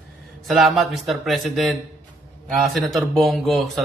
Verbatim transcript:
Salamat, Mister President, uh, Senator Bongo.